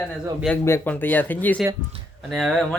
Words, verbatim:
અને જો bag bag પણ તૈયાર થઈ ગઈ છે અને હવે